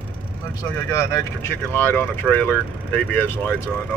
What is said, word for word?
Looks like I got an extra chicken light on the trailer. A B S lights on.